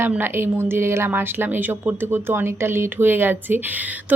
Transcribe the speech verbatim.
না, এই মন্দিরে গেলাম আসলাম, এইসব করতে করতে অনেকটা লেট হয়ে গেছে। তো